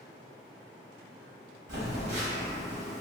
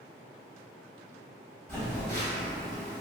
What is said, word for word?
(no speech)